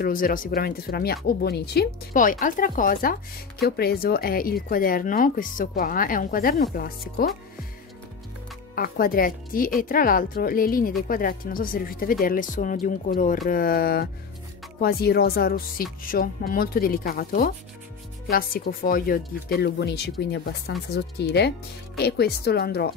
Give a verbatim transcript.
lo userò sicuramente sulla mia Obonici. Poi altra cosa che ho preso è il quaderno, questo qua è un quaderno classico a quadretti e tra l'altro le linee dei quadretti, non so se riuscite a vederle, sono di un color eh, quasi rosa rossiccio ma molto delicato, classico foglio dell'Obonici, quindi abbastanza sottile, e questo lo andrò